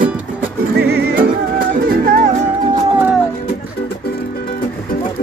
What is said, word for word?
(no speech)